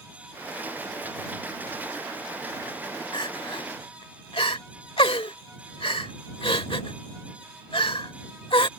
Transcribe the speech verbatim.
(no speech)